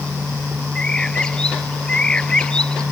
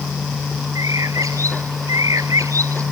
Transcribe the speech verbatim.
(no speech)